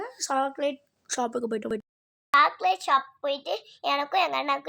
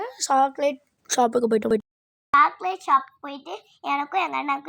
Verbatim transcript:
chocolate ஷாப்புக்கு போய்ட்டு போய்ட்டு சாக்லேட் ஷாப் போயிட்டு எனக்கும் எங்கள் அண்ணாக்கும்